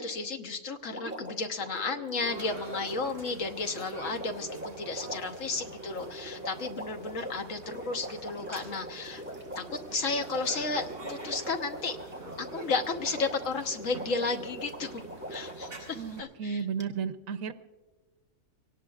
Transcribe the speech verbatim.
sisi justru karena kebijaksanaannya, dia mengayomi dan dia selalu ada meskipun tidak secara fisik gitu loh, tapi benar-benar ada terus gitu loh Kak. Nah takut saya kalau saya putuskan nanti aku nggak akan bisa dapat orang sebaik dia lagi gitu. Oke, benar dan akhirnya